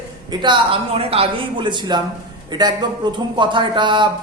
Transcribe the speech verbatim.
এটা আমি অনেক আগেই বলেছিলাম, এটা একদম প্রথম কথা, এটা